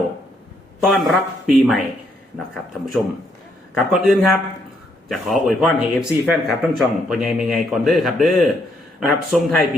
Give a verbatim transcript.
ต้อนรับปีใหม่นะครับท่านผู้ชมครับก่อนอื่นครับจะขออวยพรให้ เอฟ ซี แฟนคลับทั้งช่องพ่อใหญ่แม่ใหญ่ก่อนเด้อครับเด้อนะครับส่งท้าย